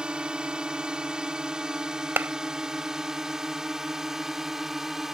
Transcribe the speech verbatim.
(no speech)